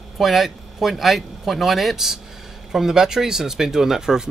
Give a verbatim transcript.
zero point eight, zero point eight, zero point nine amps from the batteries, and it's been doing that for